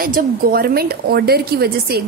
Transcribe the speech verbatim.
जब government order की वजह से